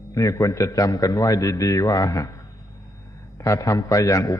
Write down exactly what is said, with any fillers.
นี่ควรจะจำกันไว้ดีๆว่าถ้าทำไปอย่างอุ